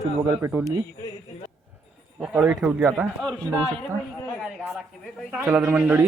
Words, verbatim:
चूल वगैरे पेटवली, कढई ठेवली आता बघू शकता. चला तर मंडळी